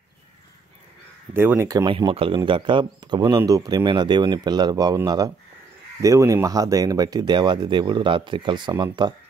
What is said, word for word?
దేవునికి మహిమ కలుగును గాక. ప్రభునందు ప్రియమైన దేవుని పిల్లలు బాగున్నారా? దేవుని మహాదయని బట్టి దేవాది దేవుడు రాత్రికాల సమంతా